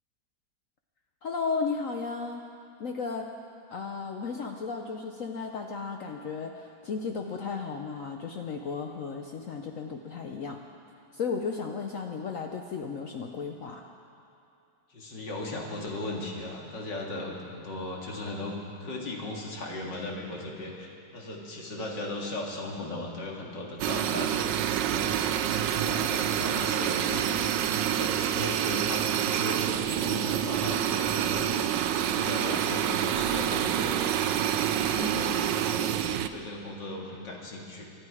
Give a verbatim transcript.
Hello，你好呀。那个，呃，我很想知道，就是现在大家感觉经济都不太好嘛，就是美国和新西兰这边都不太一样，所以我就想问一下，你未来对自己有没有什么规划？就是有想过这个问题啊，大家的很多就是很多科技公司裁员嘛，在美国这边，但是其实大家都是要生活的嘛，都有很多的账要付，但是你有什么规划吗？大家可能都是在找工作，然后对这个工作都很感兴趣。